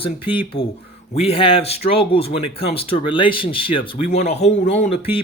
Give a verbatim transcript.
people. We have struggles when it comes to relationships. We want to hold on to people.